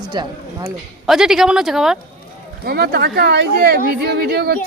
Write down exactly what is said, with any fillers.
ভালো। অজয় কেমন হচ্ছে খাবার? মামা টাকা এই যে ভিডিও ভিডিও করছে।